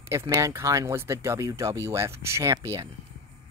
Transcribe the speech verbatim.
if Mankind was the W W F champion.